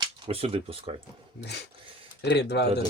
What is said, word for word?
Ось сюди пускай. Три, два, один.